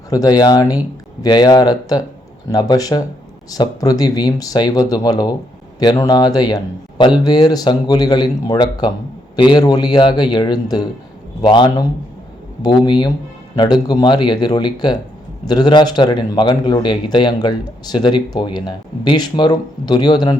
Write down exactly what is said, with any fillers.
ಹೃದಯಾಣಿ ವ್ಯಯಾರತ ನಭಶ சப்ருதிவீம் சைவதுமலோ பெனுநாதயன். பல்வேறு சங்குலிகளின் முழக்கம் பேரொலியாக எழுந்து வானும் பூமியும் நடுங்குமாறு எதிரொலிக்க திருதராஷ்டிரரின் மகன்களுடைய இதயங்கள் சிதறிப்போயின. பீஷ்மரும் துரியோதனன்